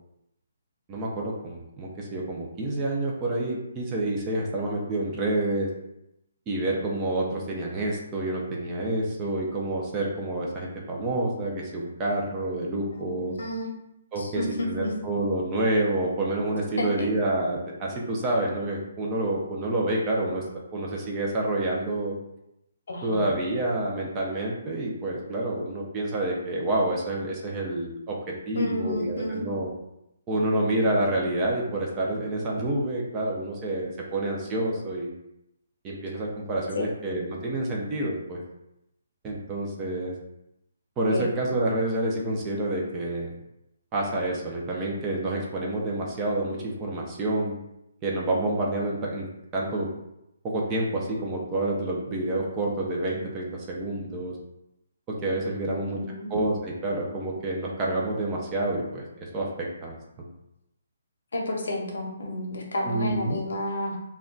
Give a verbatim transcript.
No me acuerdo, como como, qué sé yo, como quince años por ahí, quince, dieciséis, a estar más metido en redes y ver cómo otros tenían esto, yo no tenía eso, y cómo ser como esa gente famosa, que si un carro de lujo, o que si tener todo nuevo, o por lo menos un estilo de vida, así tú sabes, ¿no? Que uno lo uno lo ve, claro, uno está uno se sigue desarrollando todavía mentalmente y, pues, claro, uno piensa de que, guau, ese es ese es el objetivo, y a veces no uno no mira la realidad y por estar en esa nube, claro, uno se se pone ansioso y y empieza a hacer comparaciones que no tienen sentido, pues. Entonces, por eso el caso de las redes sociales sí considero de que pasa eso, ¿no? Y también que nos exponemos demasiado a mucha información, que nos van bombardeando en ta en tanto poco tiempo, así como todos los los videos cortos de veinte, treinta segundos, porque a veces miramos muchas cosas y claro, como que nos cargamos demasiado y, pues, eso afecta bastante. Ujú.